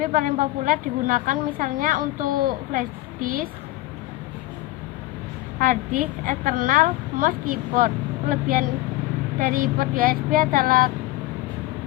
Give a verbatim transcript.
Paling populer digunakan misalnya untuk flash disk, hard disk, external, mouse, keyboard. Kelebihan dari port U S B adalah